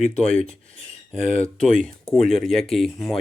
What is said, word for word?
Вітають той колір, який має